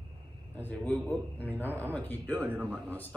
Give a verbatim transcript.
I said, whoop, whoop. I mean, I'm, I'm gonna keep doing it. I'm not gonna stop.